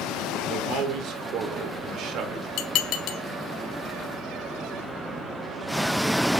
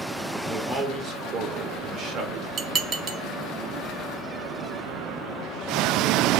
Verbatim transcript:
will always cork and shut it.